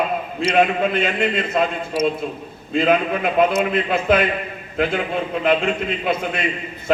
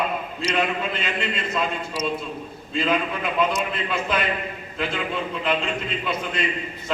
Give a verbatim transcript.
మీరు అనుకున్నవన్నీ మీరు సాధించుకోవచ్చు. మీరు అనుకున్న పదవులు మీకు వస్తాయి, ప్రజలు కోరుకున్న అభివృద్ధి మీకు వస్తుంది.